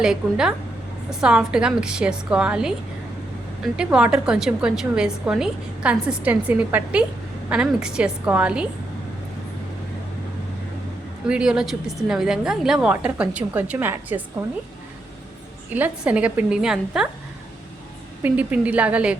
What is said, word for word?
లేకుండా సాఫ్ట్గా మిక్స్ చేసుకోవాలి. అంటే వాటర్ కొంచెం కొంచెం వేసుకొని కన్సిస్టెన్సీని బట్టి మనం మిక్స్ చేసుకోవాలి. వీడియోలో చూపిస్తున్న విధంగా ఇలా వాటర్ కొంచెం కొంచెం యాడ్ చేసుకొని ఇలా శనగపిండిని అంతా పిండి పిండిలాగా లేకుండా